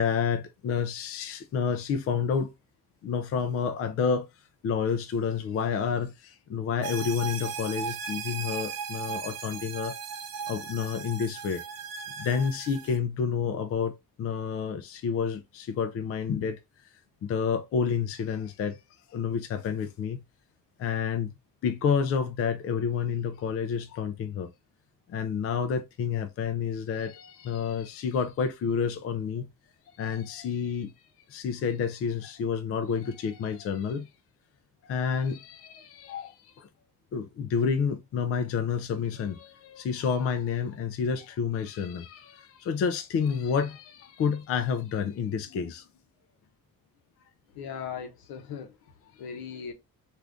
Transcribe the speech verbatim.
that uh, she, uh, she found out uh, from uh, other loyal students why are why everyone in the college is teasing her uh, or taunting her uh, uh, in this way. Then she came to know about uh, she was she got reminded the whole incidents that you know, which happened with me, and because of that everyone in the college is taunting her. And now the thing happened is that uh, she got quite furious on me, and she she said that she she was not going to check my journal. And during uh, my journal submission, she saw my name and she just threw my journal. So just think, what could I have done in this case? Yeah, it's uh, very